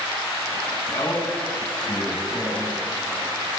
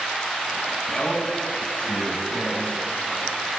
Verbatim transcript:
L